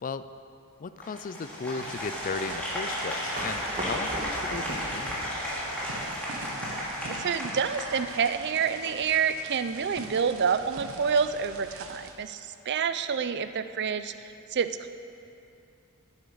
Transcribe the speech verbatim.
Well, what causes the coil to get dirty in the first place? And why is it leaking? So dust and pet hair in the air can really build up on the coils over time, especially if the fridge sits